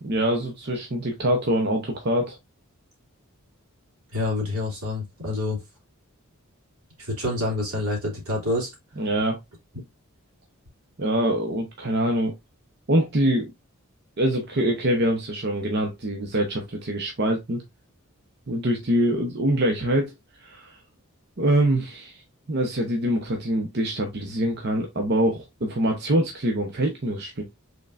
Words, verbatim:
Ja, so zwischen Diktator und Autokrat. Ja, würde ich auch sagen. Also, ich würde schon sagen, dass er ein leichter Diktator ist. Ja, ja, und keine Ahnung. Und die, also, okay, okay, wir haben es ja schon genannt, die Gesellschaft wird hier gespalten durch die Ungleichheit. Ähm, dass ja die Demokratie destabilisieren kann, aber auch Informationskrieg und Fake News spielen